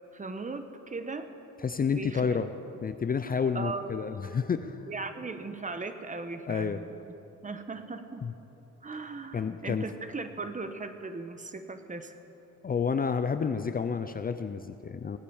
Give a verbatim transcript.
في مود كده تحس ان انت بيخلّي طايره، انت بين الحياه والموت آه، كده. بيعلّي الانفعالات أوي فعلًا. ايوه. كان كان أنت شكلك برضه بتحب الموسيقى الكلاسيك. هو انا انا بحب المزيكا عموما، انا شغال في المزيكا يعني.